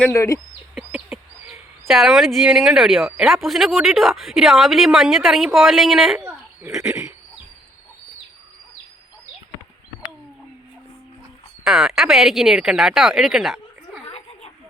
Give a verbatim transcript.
കണ്ടോടി ചാരമോളി ജീവനും കണ്ടോടിയോ. എടാ അപ്പൂസിനെ കൂട്ടിയിട്ട് വാ. രാവിലെ ഈ മഞ്ഞത്തിറങ്ങി പോവല്ലേ ഇങ്ങനെ. ആ ആ പേരക്കിനി എടുക്കണ്ട കേട്ടോ, എടുക്കണ്ട.